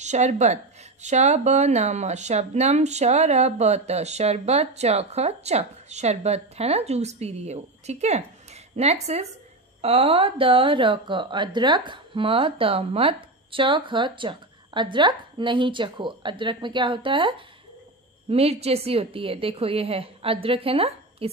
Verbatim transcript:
शरबत, शबनम शबनम शरबत, शरबत चख चख, शरबत है ना, जूस पी रही है वो, ठीक है। नेक्स्ट इज अदरक, अदरक मत मत चख चख, अदरक नहीं चखो। अदरक में क्या होता है, मिर्च जैसी होती है, देखो ये है अदरक है ना,